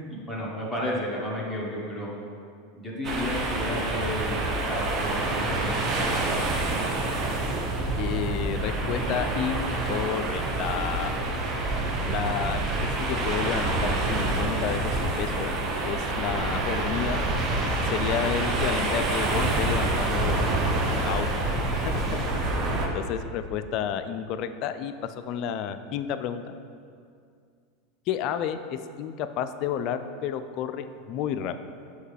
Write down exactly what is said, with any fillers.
Bueno, me parece, capaz me equivoqué, pero yo te diría que era el caballo real. Eh, respuesta incorrecta. La especie que podría anotar en cuenta de los pesos es la hormiga. Sería el equivalente a que vos estés levantando un auto. Entonces, respuesta incorrecta. Y paso con la quinta pregunta. ¿Qué ave es incapaz de volar pero corre muy rápido?